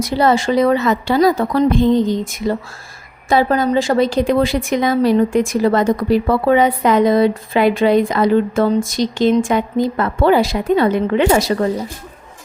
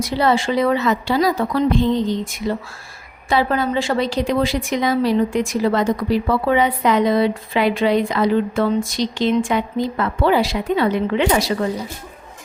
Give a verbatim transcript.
ছিল, আসলে ওর হাতটা না তখন ভেঙে গিয়েছিল। তারপর আমরা সবাই খেতে বসেছিলাম। মেনুতে ছিল বাঁধাকপির পকোড়া, স্যালাড, ফ্রাইড রাইস, আলুর দম, চিকেন, চাটনি, পাঁপড় আর সাথে নলেন গুড়ের রসগোল্লা।